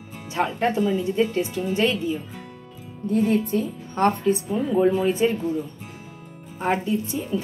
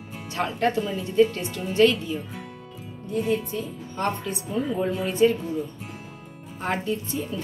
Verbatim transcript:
ঝালটা তোমরা নিজেদের টেস্ট অনুযায়ী দিও। দিয়ে দিচ্ছি হাফ টিস্পুন গোলমরিচের গুঁড়ো, আর দিচ্ছি